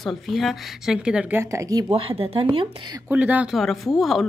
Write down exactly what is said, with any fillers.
فيها، عشان كده رجعت اجيب واحده تانية. كل ده هتعرفوه. هقول